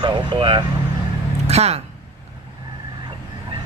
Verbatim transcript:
สองตัวค่ะ